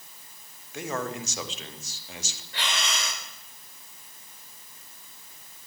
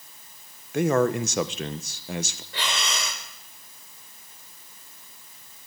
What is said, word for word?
They are in substance as follows.